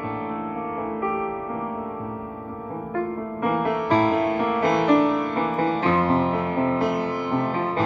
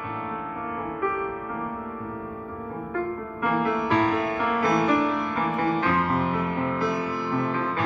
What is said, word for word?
(no speech)